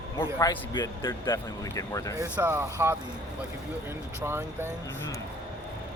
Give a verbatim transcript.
More yeah. pricey, but they're definitely really getting worth it. It's a hobby. Like if you're into trying things, mm-hmm.